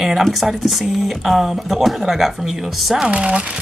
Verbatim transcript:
and I'm excited to see um, the order that I got from you. So